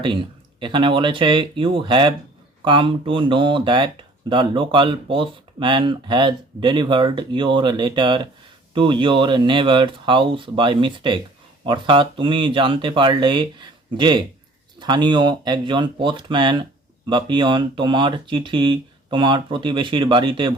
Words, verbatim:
Thirteen এখানে বলেছে you have come to know that the local postman has delivered your letter to your neighbours house by mistake. অর্থাৎ তুমি জানতে পারলে যে স্থানীয় একজন পোস্টম্যান বা পিয়ন তোমার চিঠি তোমার প্রতিবেশীর বাড়িতে